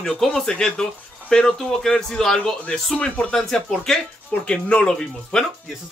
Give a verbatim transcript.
como secreto, pero tuvo que haber sido algo de suma importancia. ¿Por qué? Porque no lo vimos. Bueno, y eso es